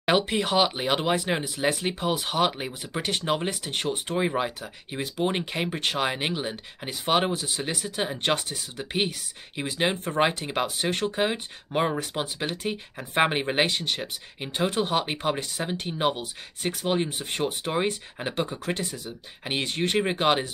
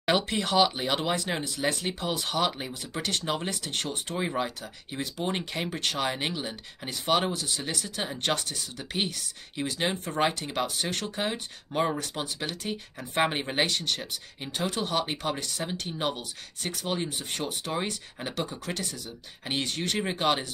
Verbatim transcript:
L P Hartley, otherwise known as Leslie Powles Hartley, was a British novelist and short story writer. He was born in Cambridgeshire in England, and his father was a solicitor and justice of the peace. He was known for writing about social codes, moral responsibility, and family relationships. In total, Hartley published seventeen novels, six volumes of short stories, and a book of criticism, and he is usually regarded as